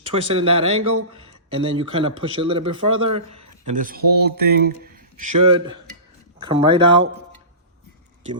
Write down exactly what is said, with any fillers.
twist it in that angle, and then you kind of push it a little bit further, and this whole thing should come right out. Give me